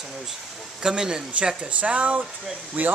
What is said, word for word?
Come in and check us out. We